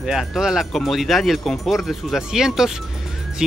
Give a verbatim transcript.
Vea toda la comodidad y el confort de sus asientos.